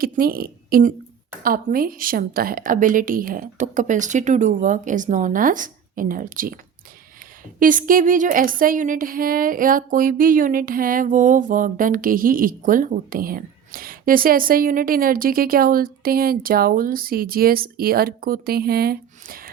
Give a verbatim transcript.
कितनी इन आप में क्षमता है, एबिलिटी है। तो capacity to do work is known as energy. इसके भी जो एसआई यूनिट है या कोई भी यूनिट है वो वर्क डन के ही इक्वल होते हैं। जैसे एसआई यूनिट एनर्जी के क्या होते हैं, जाउल, सीजीएस, अर्क होते हैं।